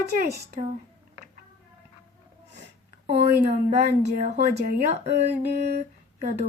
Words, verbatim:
Hoca işte o. Aynen, bence hoca ya öldü ya da